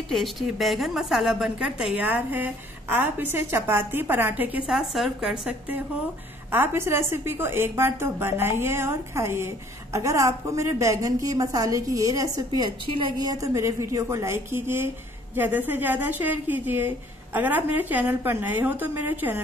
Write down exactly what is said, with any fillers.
Tasty बैगन मसाला बनकर तैयार है। आप इसे चपाती पराठे के साथ सर्व कर सकते हो। आप इस रेसिपी को एक बार तो बनाइए और खाइए। अगर आपको मेरे बैगन की मसाले की ये रेसिपी अच्छी लगी है तो मेरे वीडियो को लाइक कीजिए, ज्यादा से ज्यादा शेयर कीजिए। अगर आप मेरे चैनल पर नए हो तो मेरे चैनल